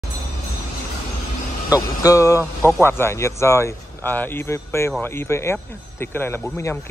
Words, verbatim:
Động cơ có quạt giải nhiệt rời à, i vê pê hoặc là i vê ép nhé. Thì cái này là bốn mươi lăm ki lô oát.